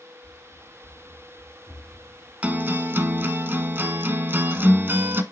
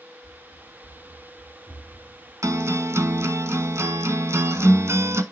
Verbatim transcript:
(no speech)